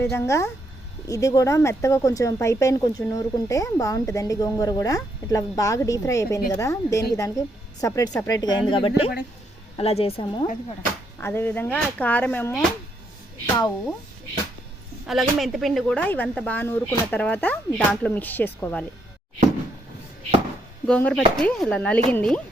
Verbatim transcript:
ఈ విధంగా ఇది కూడా మెత్తగా కొంచెం పై పైన కొంచెం నూరుకుంటే బాగుంటుందండి. గోంగూర కూడా ఇట్లా బాగా డీప్ ఫ్రై అయిపోయింది కదా, దేనికి దానికి సపరేట్ సపరేట్గా అయింది కాబట్టి అలా చేసాము. అదేవిధంగా కారం ఏమో పావు, అలాగే మెంతిపిండి కూడా ఇవంతా బాగా నూరుకున్న తర్వాత దాంట్లో మిక్స్ చేసుకోవాలి. గోంగూర పచ్చి ఇలా నలిగింది.